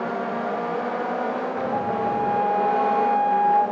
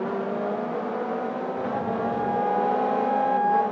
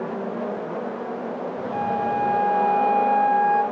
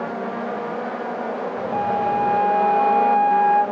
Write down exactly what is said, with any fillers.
(no speech)